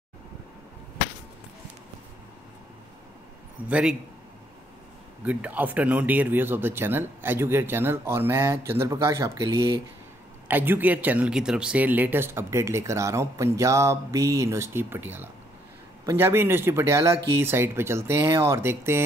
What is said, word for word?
Very good afternoon dear viewers of the channel educate channel, और मैं चंद्र प्रकाश आपके लिए एजुकेट चैनल की तरफ से लेटेस्ट अपडेट लेकर आ रहा हूँ। पंजाबी यूनिवर्सिटी पटियाला पंजाबी यूनिवर्सिटी पटियाला की साइट पे चलते हैं और देखते हैं